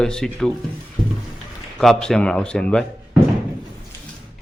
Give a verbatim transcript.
સીટું કાપશે હમણાં આવશે ને ભાઈ.